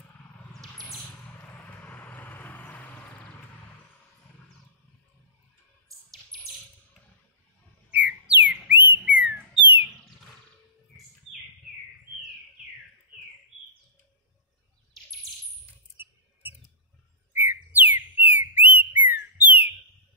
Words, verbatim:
(no speech)